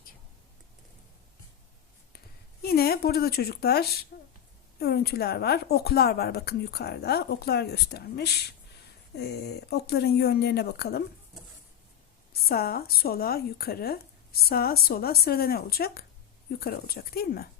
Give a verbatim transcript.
Yine burada da çocuklar örüntüler var. Oklar var, bakın yukarıda. Oklar göstermiş. Ee, okların yönlerine bakalım. Sağa, sola, yukarı. Sağa, sola. Sırada ne olacak? Yukarı olacak değil mi?